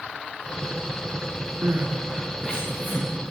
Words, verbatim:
(no speech)